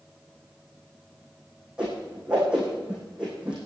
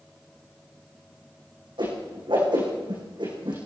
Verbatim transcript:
(no speech)